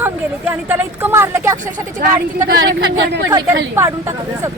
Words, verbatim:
गेली ती आणि त्याला इतकं मारलं की अक्षरशः त्याची गाडी पाडून टाकली सगळं.